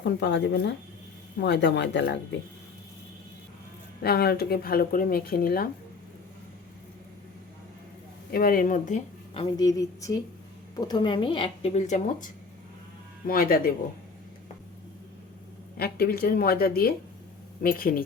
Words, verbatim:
এখন পাওয়া যাবে না, ময়দা ময়দা লাগবে। রাঙালুটাকে ভালো করে মেখে নিলাম। এবার এর মধ্যে আমি দিয়ে দিচ্ছি, প্রথমে আমি এক টেবিল চামচ ময়দা দেব। এক টেবিল চামচ ময়দা দিয়ে মেখে নিচ্ছি।